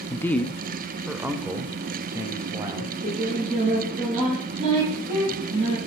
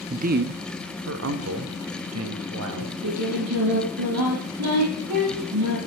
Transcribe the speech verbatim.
Indeed. Her uncle, James Brown. It didn't hurt a lot like Christmas